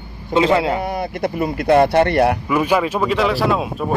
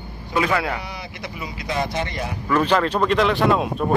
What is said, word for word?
tulisannya? Kita belum kita cari ya. Belum cari. Coba kita lihat sana Om. Coba.